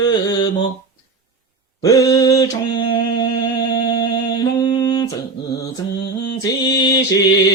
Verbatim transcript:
么不中子曾记些